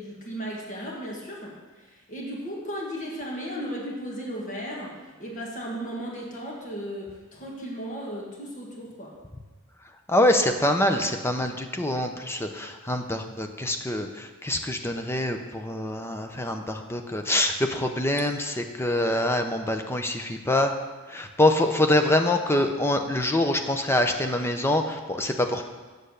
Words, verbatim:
du climat extérieur, bien sûr. Et du coup, quand il est fermé, on aurait pu poser nos verres et passer un bon moment détente, euh, tranquillement, euh, tous autour, quoi. Ah ouais, c'est pas mal, c'est pas mal du tout, hein. En plus, euh, un barbecue, qu'est-ce que qu'est-ce que je donnerais pour euh, un- faire un barbecue? Le problème, c'est que ah, mon balcon, il suffit pas. Bon, fa- faudrait vraiment que on- le jour où je penserai à acheter ma maison, bon, c'est pas pour